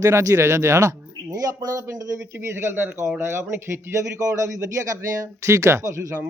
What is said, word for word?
ਦਿਨਾਂ 'ਚ ਹੀ ਰਹਿ ਜਾਂਦੇ ਹਨਾ। ਨਹੀਂ ਆਪਣਾ ਤਾਂ ਪਿੰਡ ਦੇ ਵਿੱਚ ਵੀ ਇਸ ਗੱਲ ਦਾ ਰਿਕਾਰਡ ਹੈਗਾ, ਆਪਣੀ ਖੇਤੀ ਦਾ ਵੀ ਰਿਕਾਰਡ ਆ ਵੀ ਵਧੀਆ ਕਰਦੇ ਆ। ਠੀਕ ਆ, ਪਸ਼ੂ ਸਾਂਭ